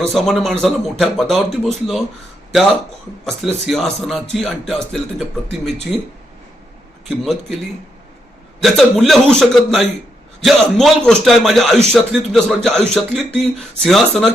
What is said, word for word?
सर्वसामान्य माणसाला मोठ्या पदावरती बसलो त्या असलेल्या सिंहासनाची आणि त्या असलेल्या त्यांच्या प्रतिमेची किंमत केली, ज्याचं मूल्य होऊ शकत नाही, जे अनमोल गोष्ट आहे माझ्या आयुष्यातली, तुमच्या सर्वांच्या आयुष्यातली ती सिंहासनाची